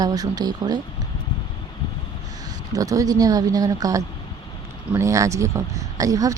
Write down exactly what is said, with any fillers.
বাসনটা এই করে যতই দিনে ভাবি না কেন কাজ মানে আজকে আজকে ভাবছি